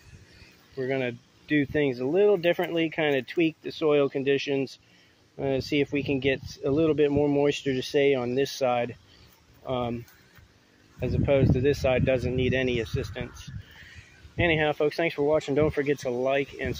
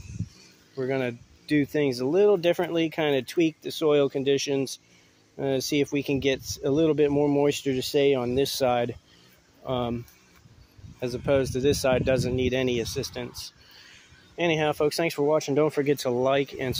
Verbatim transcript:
we're going to do things a little differently, kind of tweak the soil conditions, uh, see if we can get a little bit more moisture to stay on this side, um, as opposed to this side doesn't need any assistance. Anyhow, folks, thanks for watching. Don't forget to like and subscribe.